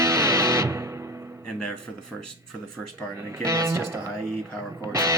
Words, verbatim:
in there for the first for the first part. And again, that's just a high E power chord.